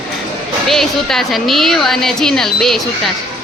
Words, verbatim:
બે સૂતા છે નીવ અને જીનલ બે સૂતા છે.